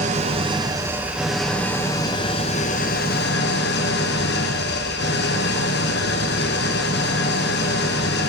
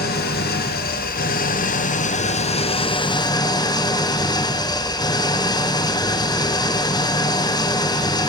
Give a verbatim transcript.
(no speech)